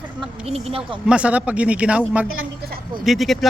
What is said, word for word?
Mag giniginaw ka. Masarap pag giniginaw. Mag didikit lang dito sa apoy. Didikit lang